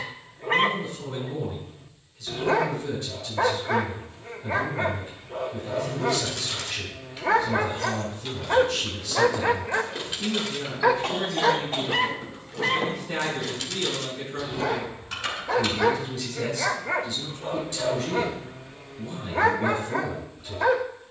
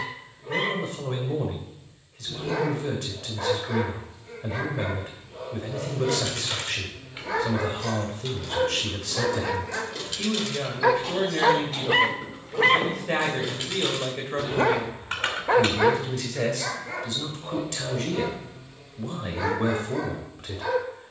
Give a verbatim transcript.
On the following morning, his father reverted to Missus Greenwood, and he remembered, with anything but satisfaction, some of the hard things which she had said to him. He was young, extraordinarily beautiful, and he staggered and reeled like a drunken man. "Indeed, Missus S. does not quit Tangier. Why and wherefore?"